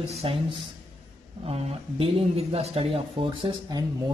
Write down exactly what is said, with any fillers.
Science uh, dealing with the study of forces and motion.